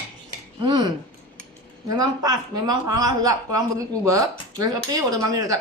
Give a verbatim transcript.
Hmm, memang pas, memang sangat sedap, kurang begitu bah. Resipi udah mami letak